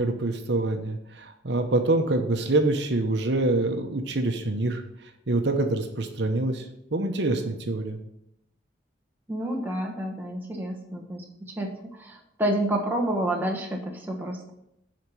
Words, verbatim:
повествования, а потом как бы следующие уже учились у них, и вот так это распространилось. По-моему, интересная теория. Ну да, да-да, интересно. То есть, получается, вот один попробовал, а дальше это всё просто